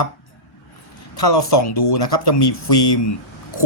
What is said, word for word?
ถ้าเราส่องดูนะครับจะมีฟิล์ม